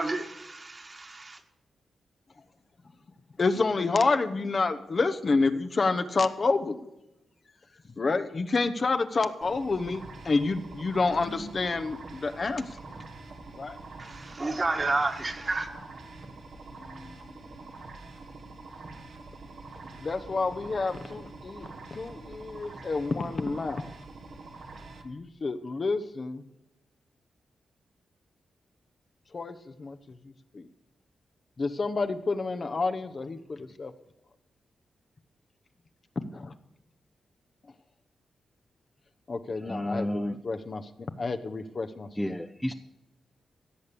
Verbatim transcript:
It's only hard if you're not listening, if you're trying to talk over me, right? You can't try to talk over me and you you don't understand the answer, right? You got it out. That's why we have two, e two ears and one mouth. You should listen twice as much as you speak. Did somebody put him in the audience or he put himself in the audience? Okay, no, uh, I had to refresh my I had to refresh my screen. Yeah, he's